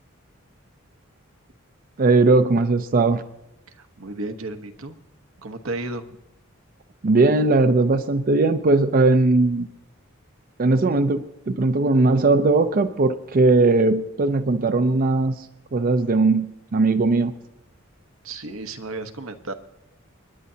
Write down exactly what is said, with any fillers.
Hey, bro, ¿cómo has estado? Muy bien, Jeremy, ¿y tú? ¿Cómo te ha ido? Bien, la verdad, bastante bien. Pues en, en este momento, de pronto con un mal sabor de boca, porque pues me contaron unas cosas de un amigo mío. Sí, sí me habías comentado.